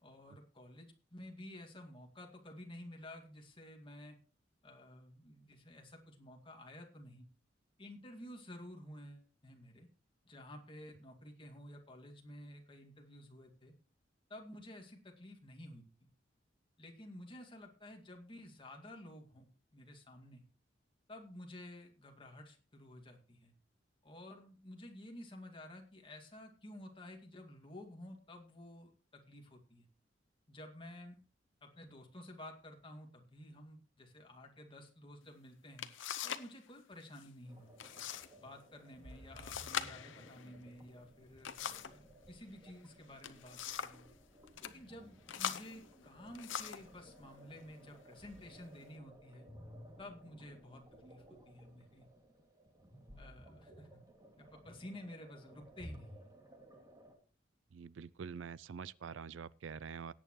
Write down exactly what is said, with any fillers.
और कॉलेज में भी ऐसा मौका तो कभी नहीं मिला जिससे मैं अ, जिसे ऐसा कुछ मौका आया तो नहीं। इंटरव्यूज ज़रूर हुए हैं मेरे, जहाँ पे नौकरी के हों या कॉलेज में कई इंटरव्यूज हुए थे, तब मुझे ऐसी तकलीफ नहीं हुई थी। लेकिन मुझे ऐसा लगता है जब भी ज़्यादा लोग हों मेरे सामने, तब मुझे घबराहट शुरू हो जाती है। और मुझे ये नहीं समझ आ रहा कि ऐसा क्यों होता है कि जब लोग हों तब वो तकलीफ होती है। जब मैं अपने दोस्तों से बात करता हूँ तब भी हम जैसे आठ या दस दोस्त जब मिलते हैं तब मुझे कोई परेशानी नहीं होती बात करने में या अपनी राय बताने में या फिर किसी भी चीज़ के बारे में बात करने में। लेकिन जब मुझे काम के बस मामले में जब प्रेजेंटेशन देनी होती है तब मुझे बहुत तकलीफ होती है। मेरी अ, पसीने मेरे बस रुकते ही नहीं। जी, बिल्कुल मैं समझ पा रहा हूँ जो आप कह रहे हैं और